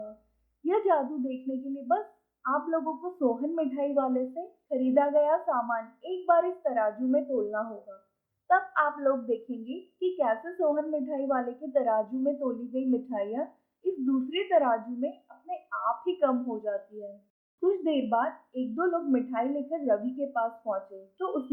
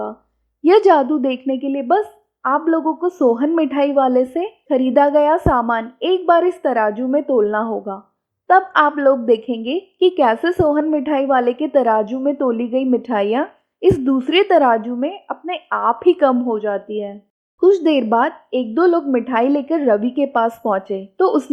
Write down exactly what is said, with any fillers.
यह जादू देखने के लिए बस आप लोगों को सोहन मिठाई वाले से खरीदा गया सामान एक बार इस तराजू में तोलना होगा। तब आप लोग देखेंगे कि कैसे सोहन मिठाई वाले के तराजू में तोली गई मिठाइयाँ इस दूसरे तराजू में अपने आप ही कम हो जाती है। कुछ देर बाद एक दो लोग मिठाई लेकर रवि के पास पहुंचे तो उसने